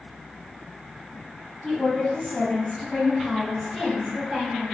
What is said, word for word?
He already suggests when you have a stance, the time